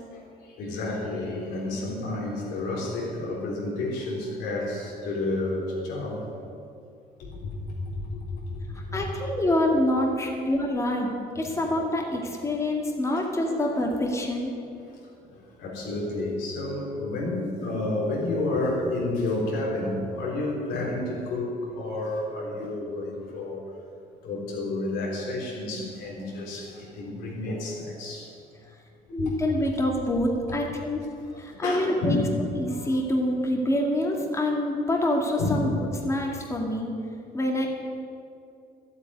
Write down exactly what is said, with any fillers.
Exactly, and sometimes the rustic uh, presentations adds to the charm. I think you are not you are right. It's about the experience, not just the perfection. Absolutely. So when uh, when you are in your cabin, are you planning to cook or are you going for total relaxations and just eating pre-made snacks? Little bit of both, I think. I will take some easy to prepare meals and but also some good snacks for me when I